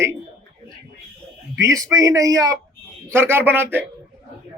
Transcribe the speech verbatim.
बीस पे ही नहीं आप सरकार बनाते।